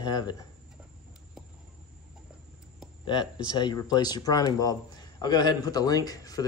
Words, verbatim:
Have it. That is how you replace your priming bulb. I'll go ahead and put the link for the